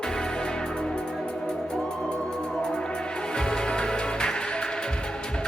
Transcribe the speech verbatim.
(no speech)